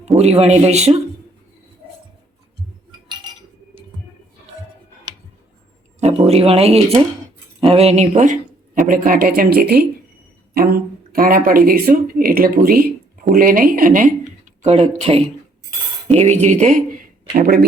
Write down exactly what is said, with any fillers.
પૂરી વણી લઈશું. આ પૂરી વણાઈ ગઈ છે. હવે એની પર આપણે કાંટા ચમચીથી આમ કાણા પાડી દઈશું એટલે પૂરી ફૂલે નહીં અને કડક થાય. એવી જ રીતે આપણે